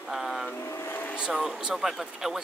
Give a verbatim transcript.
Um, so, so, but, but it was